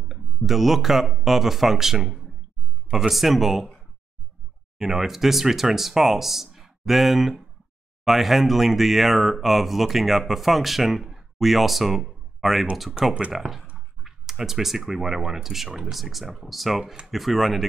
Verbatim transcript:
the lookup of a function, of a symbol, you know, if this returns false, then by handling the error of looking up a function, we also are able to cope with that. That's basically what I wanted to show in this example. So if we run it